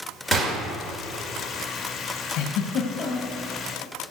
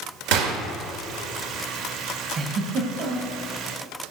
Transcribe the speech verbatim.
(no speech)